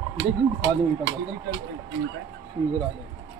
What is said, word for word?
देखिए दिखा दूँगी तब सुंदर आ जाए।